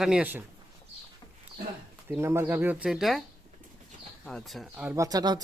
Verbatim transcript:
নিয়ে আসেন। তিন নাম্বার গাভী হচ্ছে এটা। আচ্ছা, আর বাচ্চাটা হচ্ছে